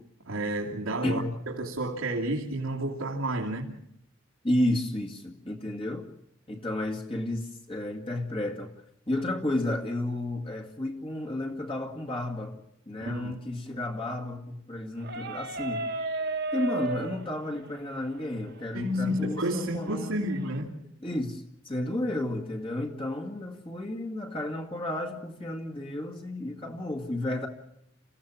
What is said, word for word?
É, dá lá que a pessoa quer ir e não voltar mais, né? Isso, isso, entendeu? Então é isso que eles é, interpretam. E outra coisa, eu é, fui com, eu lembro que eu tava com barba, né? Eu não quis tirar a barba para eles não terem, assim. E mano, eu não tava ali para enganar ninguém. Eu quero ir Sim, para sim, você foi turista sendo você formar. mesmo, né? Isso, sendo eu, entendeu? Então eu fui na cara e na coragem, confiando em Deus e, e acabou. Fui verdade.